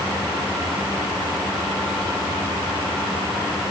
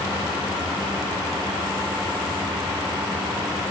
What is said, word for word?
(no speech)